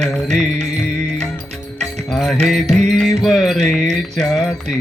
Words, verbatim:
रे आहे भीवरेच्या